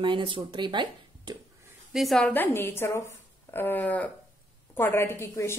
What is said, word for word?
minus root three by two. These are the nature of uh, quadratic equation.